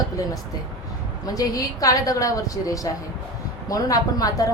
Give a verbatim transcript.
नसते, म्हणजे ही काळ्या दगडावरची रेष आहे. म्हणून आपण माता